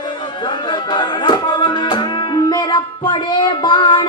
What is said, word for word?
मेरा पड़े बाण